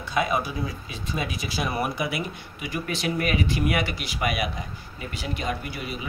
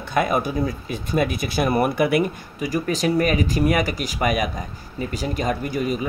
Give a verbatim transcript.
रखा है, auto arrhythmia detection हम ऑन कर देंगे। तो जो पेशेंट में एरिथमिया का केस पाया जाता है, पेशेंट की हार्ट बीट जो रेगुलर